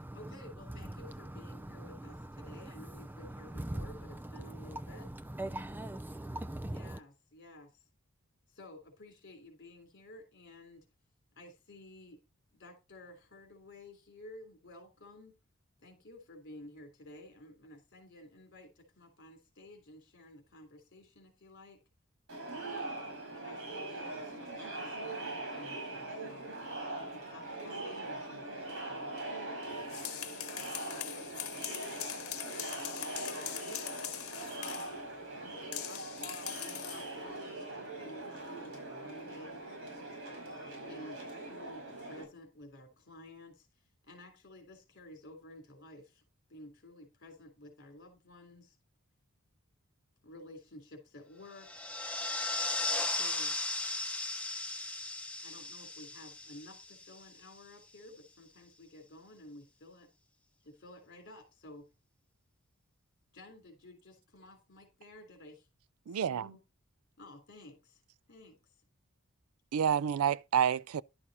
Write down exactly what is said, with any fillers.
It has. Yes, yes. So appreciate you being here. And I see Doctor Hardaway here. Welcome. Thank you for being here today. I'm going to send you an invite to come up on stage and share in the conversation if you like. With our clients, and actually this carries over into life, being truly present with our loved ones, relationships at work. So I don't know if we have enough to fill an hour up here, but sometimes we get going and we fill it we fill it right up. So Jen, did you just come off mic there? Did I? Yeah. Oh, thanks. Thanks. Yeah, I mean, I, I could